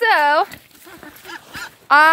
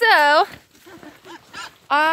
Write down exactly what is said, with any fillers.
So, uh,